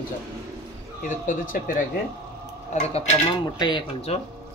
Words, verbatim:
கொஞ்சம் இது கொதிச்ச பிறகு அதுக்கப்புறமா முட்டையை கொஞ்சம்